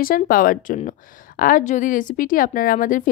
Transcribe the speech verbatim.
পাওয়ার জন্য। আর যদি রেসিপিটি আপনারা আমাদের